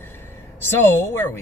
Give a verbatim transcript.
So, where are we?